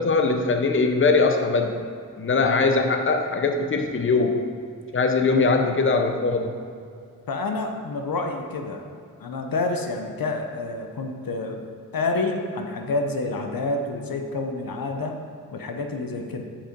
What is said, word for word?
اللي تخليني اجباري اصحى بدري، ان انا عايز احقق حاجات كتير في اليوم، مش عايز اليوم يعدي كده على الفاضي. فأنا من رأيي كده، أنا دارس يعني كا- آه، كنت آه، قاري عن حاجات زي العادات وإزاي تكون العادة والحاجات اللي زي كده.